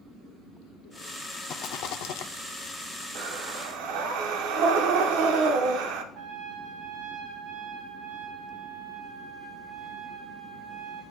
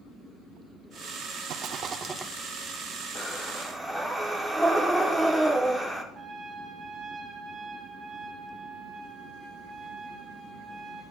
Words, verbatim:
(no speech)